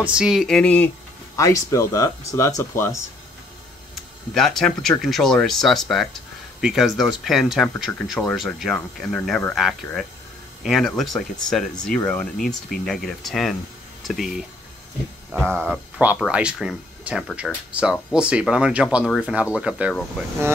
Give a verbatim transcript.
don't see any ice buildup, so that's a plus. That temperature controller is suspect because those Penn temperature controllers are junk and they're never accurate. And it looks like it's set at zero and it needs to be negative ten to be uh, proper ice cream temperature. So we'll see, but I'm going to jump on the roof and have a look up there real quick. Uh